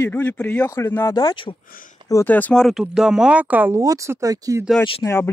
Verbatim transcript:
Люди приехали на дачу. И вот я смотрю, тут дома, колодцы такие дачные,